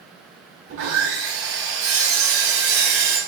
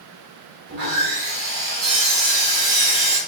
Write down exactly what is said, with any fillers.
(no speech)